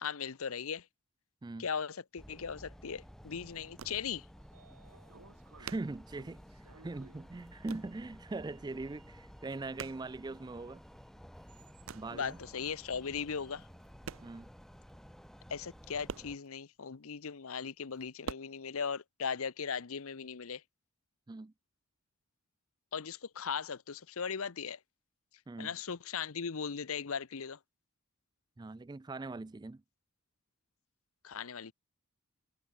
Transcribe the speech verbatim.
हाँ मिल तो रही है। क्या हो सकती है, क्या हो सकती है? बीज नहीं, चेरी। चेरी अरे चेरी भी कहीं ना कहीं मालिक है उसमें होगा। बात तो सही है, स्ट्रॉबेरी भी होगा। ऐसा क्या चीज नहीं होगी जो माली के बगीचे में भी नहीं मिले और राजा के राज्य में भी नहीं मिले और जिसको खा सकते हो? सबसे बड़ी बात ये है है ना, सुख शांति भी बोल देता है एक बार के लिए तो। हाँ लेकिन खाने वाली चीज है ना, खाने वाली